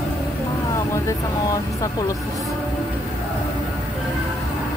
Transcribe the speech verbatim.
Ah, może samochód za Colossus.